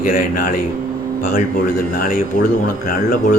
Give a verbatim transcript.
நாளை பகல் பொழுதில் நாளைய பொழுது உனக்கு நல்ல பொழுது